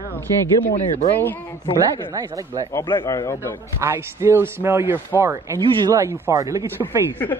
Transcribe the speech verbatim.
You can't get them on there, bro. Black is nice. I like black. All black? All right, all black. I still smell your fart. And you just like you farted. Look at your face.